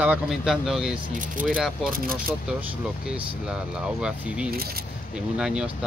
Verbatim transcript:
Estaba comentando que si fuera por nosotros lo que es la, la obra civil, en un año está